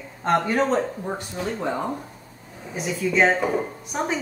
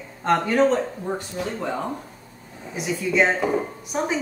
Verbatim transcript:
Um, you know what works really well is if you get something